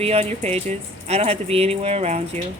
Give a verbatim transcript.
Be on your pages. I don't have to be anywhere around you.